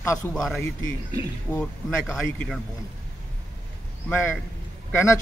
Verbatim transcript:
आंसू बहा रही थी वो महकहाई किरण बूंद। मैं कहना